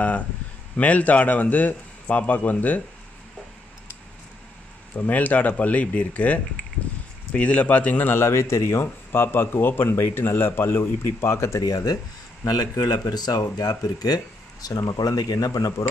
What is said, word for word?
மேல் தாடை வந்து பாப்பாவுக்கு வந்து இப்போ மேல் தாடை பல் இப்படி இருக்குது. இப்போ இதில் பார்த்திங்கன்னா நல்லாவே தெரியும் பாப்பாவுக்கு ஓப்பன் பைட்டு நல்ல பல்லு இப்படி பார்க்க தெரியாது, நல்ல கீழே பெருசாக கேப் இருக்குது. ஸோ நம்ம குழந்தைக்கு என்ன பண்ண போகிறோம்,